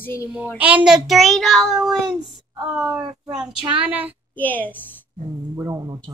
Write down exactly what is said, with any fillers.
anymore. And the three dollar ones are from China. Yes. Mm, we don't know China.